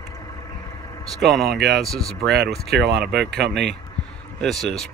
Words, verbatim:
What's going on, guys? This is Brad with Carolina Boat Company. This is